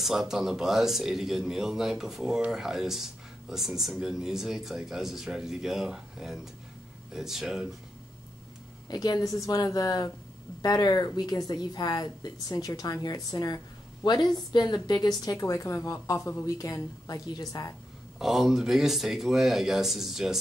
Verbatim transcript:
Slept on the bus, ate a good meal the night before. I just listened to some good music. Like, I was just ready to go, and it showed. Again, this is one of the better weekends that you've had since your time here at Center. What has been the biggest takeaway coming off of a weekend like you just had? Um, the biggest takeaway, I guess, is just